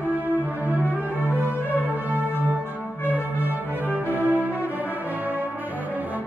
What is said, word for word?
(no speech)